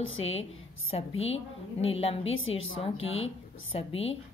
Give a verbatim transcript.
से सभी निलंबित शीर्षों की सभी